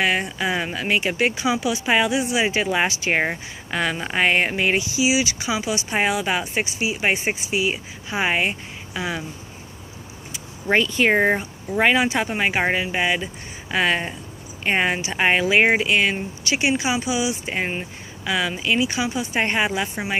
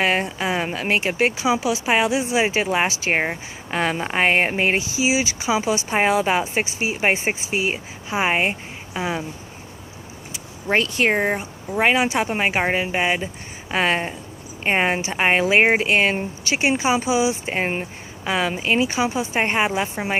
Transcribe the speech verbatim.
Um, make a big compost pile. This is what I did last year. Um, I made a huge compost pile about six feet by six feet high, um, right here, right on top of my garden bed, uh, and I layered in chicken compost and um, any compost I had left from my